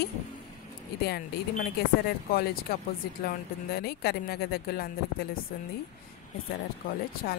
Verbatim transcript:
ఇదే అండి, ఇది మనకి ఎస్ఆర్ఆర్ కాలేజ్కి అపోజిట్లో ఉంటుందని కరీంనగర్ దగ్గరలో అందరికీ తెలుస్తుంది. ఎస్ఆర్ఆర్ కాలేజ్ చాలా